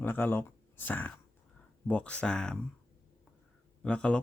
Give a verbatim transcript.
แล้วก็ลบสามบวกสามแล้วก็ลบ